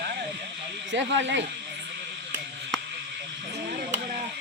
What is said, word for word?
Safe ಆಡ್ಲಿ.